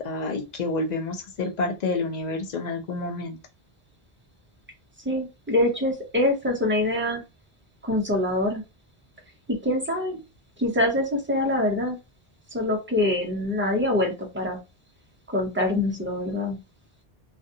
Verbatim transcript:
ah, y que volvemos a ser parte del universo en algún momento. Sí, de hecho es, esa es una idea consoladora. Y quién sabe, quizás esa sea la verdad, solo que nadie ha vuelto para contárnoslo, ¿verdad?